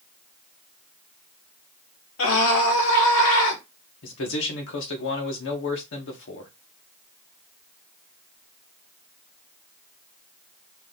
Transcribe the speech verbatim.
His position in Costaguana was no worse than before.